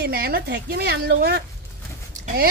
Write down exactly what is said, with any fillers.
Mẹ em nói thiệt với mấy anh luôn á.